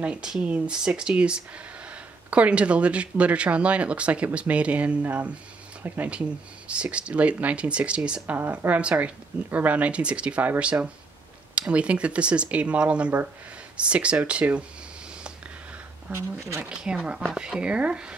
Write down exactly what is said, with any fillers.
nineteen sixties. According to the liter literature online, it looks like it was made in um, like nineteen sixty, late nineteen sixties, uh, or I'm sorry, around nineteen sixty-five or so. And we think that this is a model number six oh two. Um, let me get my camera off here.